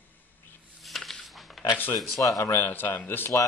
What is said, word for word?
Actually, this la I ran out of time. This last